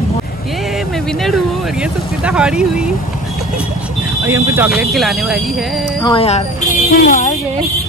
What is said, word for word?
ये मैं विनर हूँ और ये सबसे हारी हुई और ये हमको चॉकलेट खिलाने वाली है। हाँ यार, हम हार गए।